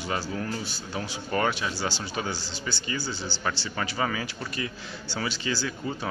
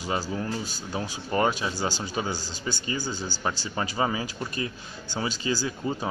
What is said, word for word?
Os alunos dão suporte à realização de todas essas pesquisas, eles participam ativamente porque são eles que executam